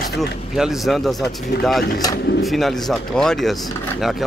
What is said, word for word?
Realizando as atividades finalizatórias, né,